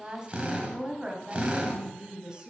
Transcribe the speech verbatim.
Last year, however, a family who grew the